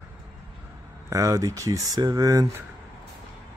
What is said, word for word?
Audi Q seven.